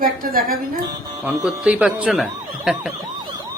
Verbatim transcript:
একটা দেখাবি না? অন করতেই পারছো না।